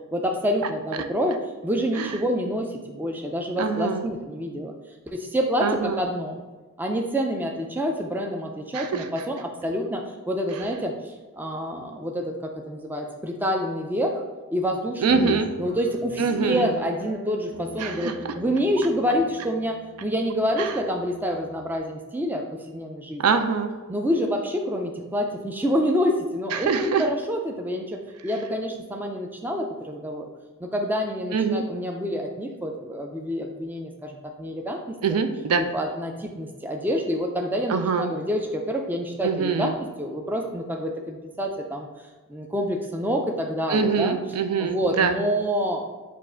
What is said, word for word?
Вот абсолютно одного вы же ничего не носите больше, я даже у вас в Ага. лосинах не видела. То есть все платья как Ага. одно. Они ценами отличаются, брендом отличаются, но фасон абсолютно, вот это, знаете, а, вот этот, как это называется, приталенный верх и воздушный низ. Мгм. Ну, то есть у Мгм. всех один и тот же фасон. Я говорю, вы мне еще говорите, что у меня, ну я не говорю, что я там блистаю разнообразием стиля в повседневной жизни, Ага. но вы же вообще, кроме этих платьев, ничего не носите. Ну, это не хорошо от этого. Я, ничего, я бы, конечно, сама не начинала этот разговор, но когда они мне начинают, у Мгм. меня были от них вот объявле- обвинения, скажем так, в неэлегантности Мгм. Да. и в однотипности одежды, и вот тогда я начинаю Ага. говорить, девочки, во-первых, я не считаю это Мгм. элегантностью, вы просто, ну, как бы, это компенсация там м, комплекса ног и так далее, да, Мгм. Мгм. вот, Да. но